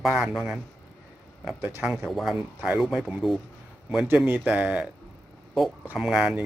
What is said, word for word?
บ้านว่างั้นนะครับแต่ช่างแถวบ้านถ่ายรูปให้ผมดูเหมือนจะมีแต่โต๊ะทำงาน